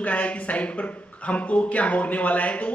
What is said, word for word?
चुका है कि साइट पर हमको क्या होने वाला है, तो